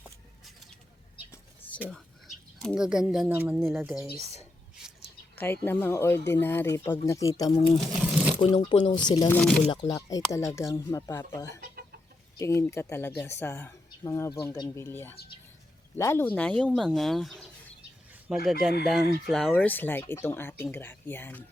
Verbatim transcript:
So, ang gaganda naman nila guys. Kahit na mga ordinary, pag nakita mong punong-puno sila ng bulaklak, ay talagang mapapatingin ka talaga sa mga bougainvillea. Lalo na yung mga magagandang flowers like itong ating grape. Yan.